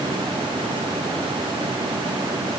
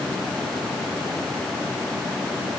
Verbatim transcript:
(no speech)